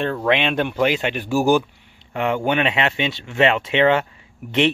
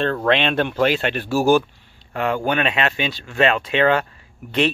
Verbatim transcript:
Random place. I just Googled uh, one and a half inch Valterra gate